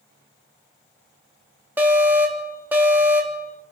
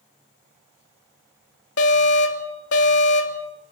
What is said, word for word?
(no speech)